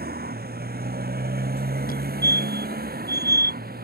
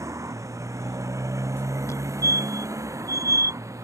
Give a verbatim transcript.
(no speech)